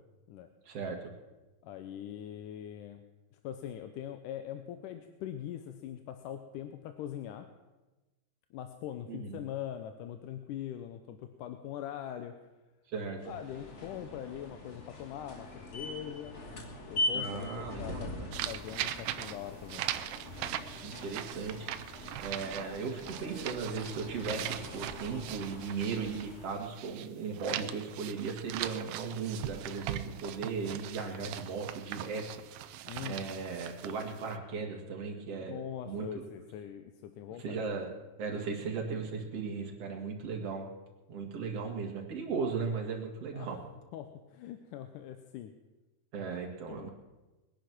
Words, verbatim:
né? Certo. Aí, tipo assim, eu tenho, é, é um pouco é de preguiça, assim, de passar o tempo pra cozinhar, mas, pô, no fim de Uhum. semana, tamo tranquilo, não tô preocupado com o horário, Certo. sabe? A gente compra ali uma coisa pra tomar, uma cerveja, eu compro uma coisa Ah, pra, pra fazer, um café da hora também. interessante. É, eu fico pensando, às vezes, se eu tivesse tipo, tempo e dinheiro ilimitados, com um hobby que eu escolheria seria alguns, né? Por exemplo, poder viajar de moto direto, é, pular de paraquedas também, que é Nossa, isso, muito. isso, aí- isso eu tenho Você vontade. já, é, não sei se você já teve essa experiência, cara, é muito legal. Muito legal mesmo. É perigoso, né? Mas é muito legal. Ah, bom, é assim, É, então, é uma-